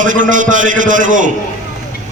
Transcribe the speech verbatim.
పదకొండవ తారీఖు వరకు